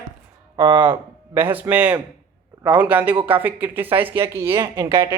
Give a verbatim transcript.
बहस में राहुल गांधी को काफ़ी क्रिटिसाइज़ किया कि ये इनका